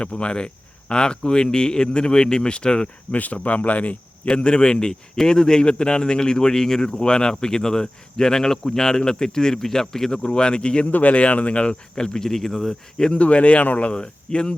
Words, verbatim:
ബിഷപ്പുമാരെ, ആർക്കു വേണ്ടി, എന്തിനു വേണ്ടി മിസ്റ്റർ മിസ്റ്റർ പാമ്പ്ലാനി, എന്തിനു വേണ്ടി, ഏത് ദൈവത്തിനാണ് നിങ്ങൾ ഇതുവഴി ഇങ്ങനെ ഒരു കുർബാന അർപ്പിക്കുന്നത്? ജനങ്ങളെ, കുഞ്ഞാടുകളെ തെറ്റിദ്ധരിപ്പിച്ച് അർപ്പിക്കുന്ന കുർബാനയ്ക്ക് എന്ത് വിലയാണ് നിങ്ങൾ കൽപ്പിച്ചിരിക്കുന്നത്? എന്ത് വിലയാണുള്ളത്? എന്ത്